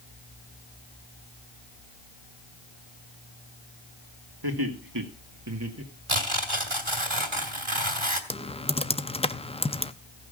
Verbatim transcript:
(no speech)